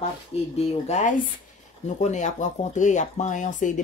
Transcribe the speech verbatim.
papier de yo guys. Nous connaissons à rencontrer, à prendre un